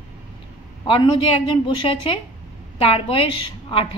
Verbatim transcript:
অন্য যে একজন বসে আছে তার বয়স আঠারো।